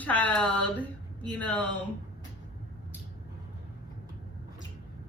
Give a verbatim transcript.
child, you know,